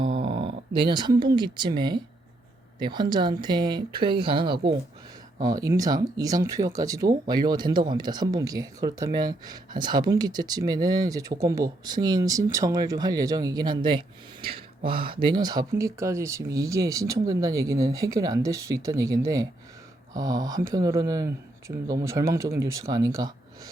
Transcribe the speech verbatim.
어, 내년 삼 분기쯤에 네, 환자한테 투약이 가능하고 어, 임상, 이상 투여까지도 완료가 된다고 합니다. 삼 분기에. 그렇다면 한 사 분기째쯤에는 이제 조건부 승인 신청을 좀 할 예정이긴 한데, 와, 내년 사 분기까지 지금 이게 신청된다는 얘기는 해결이 안 될 수 있다는 얘기인데, 아, 한편으로는 좀 너무 절망적인 뉴스가 아닌가